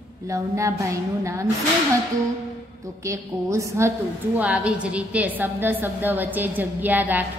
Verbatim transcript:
લવના ભાઈનું નામ શું હતું? તો કે કુશ હતું. જો આવી જ રીતે શબ્દ શબ્દ વચ્ચે જગ્યા રાખી